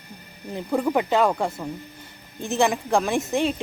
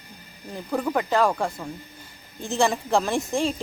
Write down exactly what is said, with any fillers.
పురుగు పట్టే అవకాశం ఉంది. ఇది కనుక గమనిస్తే